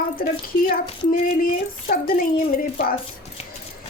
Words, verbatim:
बात रखी आप मेरे लिए शब्द नहीं है मेरे पास।